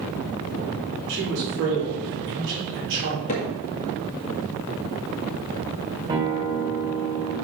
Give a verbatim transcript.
She was frail and ancient and charming.